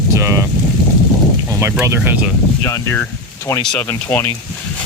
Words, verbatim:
Uh, well, my brother has a John Deere twenty-seven twenty